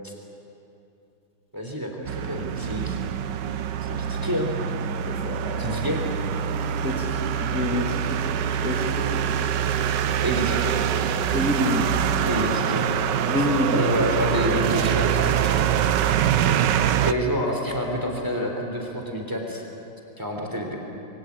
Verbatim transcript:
Vas-y, là, comme ça. C'est critiqué, hein. C'est critiqué. Les joueurs inscrits à un but en finale de la Coupe de France deux mille quatre qui a remporté les deux.